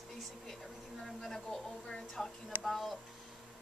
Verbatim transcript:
basically everything that I'm going to go over talking about